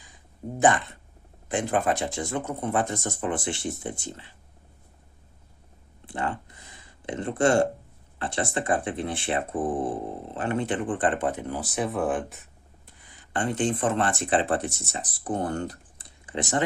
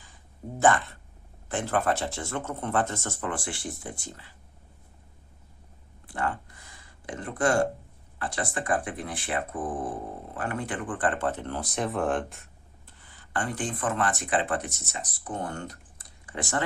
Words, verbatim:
Dar, pentru a face acest lucru, cumva trebuie să-ți folosești istețime. Da? Pentru că această carte vine și ea cu anumite lucruri care poate nu se văd, anumite informații care poate ți se ascund, care sunt